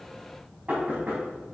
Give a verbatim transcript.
(no speech)